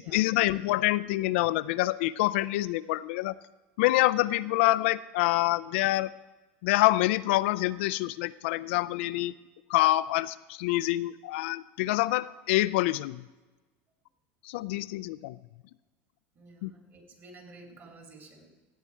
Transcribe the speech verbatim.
This is the important thing in our life, because eco-friendly is important, because many of the people are like uh, they are they have many problems, health issues, like for example any cough or sneezing uh, because of the air pollution. So these things will come. Yeah, it's been a great conversation.